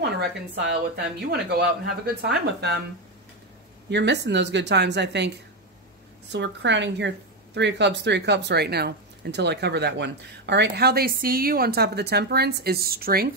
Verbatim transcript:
want to reconcile with them. You want to go out and have a good time with them. You're missing those good times, I think. So we're crowning here three of clubs, three of cups right now until I cover that one. All right, how they see you on top of the Temperance is strength.